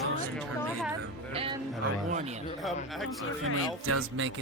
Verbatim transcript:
Go ahead and... I warn you. Um, actually, if it does make it